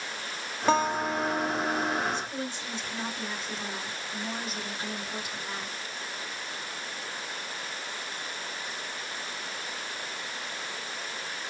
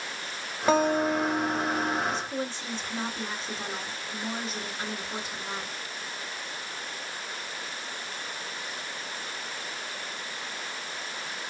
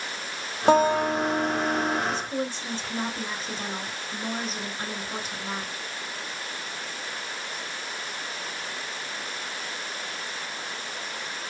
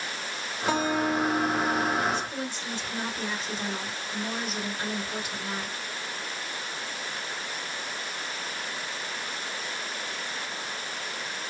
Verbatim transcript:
This coincidence cannot be accidental, nor is it an unimportant one.